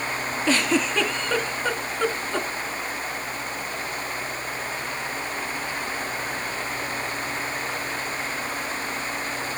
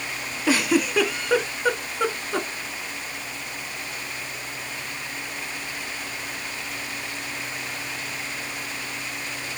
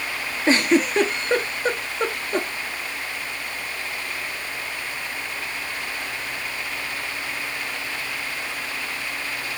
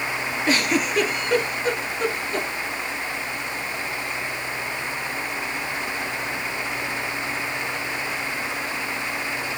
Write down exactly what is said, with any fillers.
(no speech)